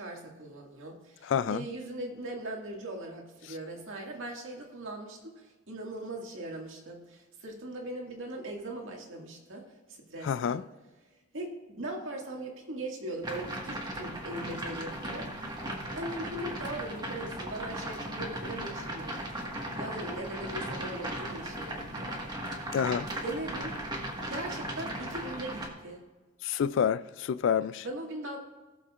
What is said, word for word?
varsa kullanıyor. E, yüzüne nemlendirici olarak sürüyor vesaire. Ben şeyde kullanmıştım. İnanılmaz işe yaramıştı. Sırtımda benim bir dönem egzama başlamıştı. Stresle. Ve ne yaparsam yapayım geçmiyordu. Böyle kütür kütür elimde geliyordu. Ben de bir daha da bir bana şey çıkıyor. Ne geçmiyor? Yani ne demek mesela böyle bir şey. Denedim. Gerçekten iki günde gitti. Süper. Süpermiş. Ben o günden